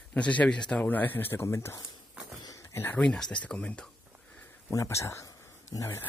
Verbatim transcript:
No sé si habéis estado alguna vez en este convento, en las ruinas de este convento. Una pasada, una verdad.